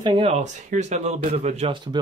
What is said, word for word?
Anything else, here's that little bit of adjustability.